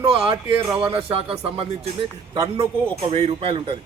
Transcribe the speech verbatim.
RTA రవాణా శాఖ సంబంధించింది టన్నుకు ఒక వెయ్యి రూపాయలు ఉంటుంది.